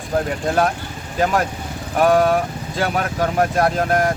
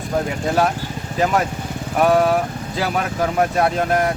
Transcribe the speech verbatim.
બેઠેલા તેમજ જે અમારા કર્મચારીઓને